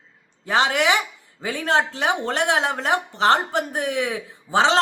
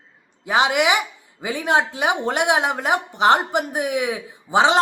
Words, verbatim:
யாரு வெளிநாட்டுல உலக அளவுல கால்பந்து வரலாறு